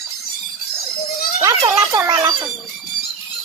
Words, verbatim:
Nacho, Nacho, más Nacho.